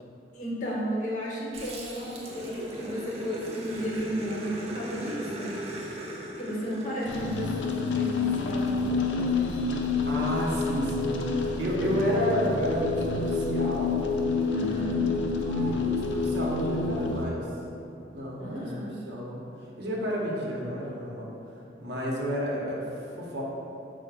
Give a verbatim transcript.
Então, eu acho que é só você que você fosse desenvolver por causa disso, porque você não parece uma pessoa superficial, Ah, sim, sim. Eu, eu era, eu era superficial e superficial ainda não era mais. Não, não era aham. superficial, não. Eu diria que eu era mentiroso, não era normal. Mas eu era, eu era fofoca.